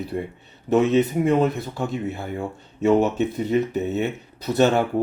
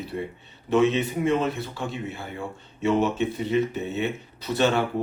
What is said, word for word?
이르되 너희의 생명을 계속하기 위하여 여호와께 드릴 때에 부자라고